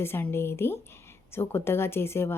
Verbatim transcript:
అండి ఇది. సో కొత్తగా చేసే